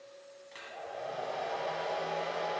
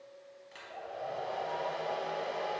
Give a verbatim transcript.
(no speech)